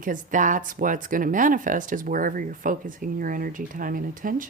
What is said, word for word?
because that's what's going to manifest is wherever you're focusing your energy, time, and attention.